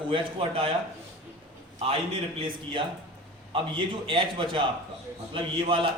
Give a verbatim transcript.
O H को हटाया, आई ने रिप्लेस किया, अब ये जो एच बचा आपका, मतलब ये वाला